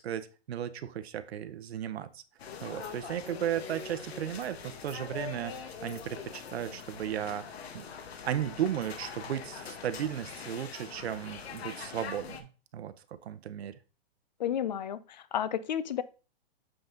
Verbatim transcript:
сказать, мелочухой всякой заниматься. Вот. То есть они как бы это отчасти принимают, но в то же время они предпочитают, чтобы я... Они думают, что быть в стабильности лучше, чем быть свободным. Вот, в каком-то мере. Понимаю. А какие у тебя